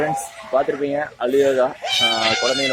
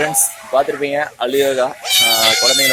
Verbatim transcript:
friends பார்த்துருப்பீங்க அலியோகா குழந்தைங்க